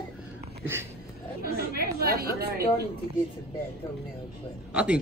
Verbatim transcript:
I'm starting to get some bad toenails, but I think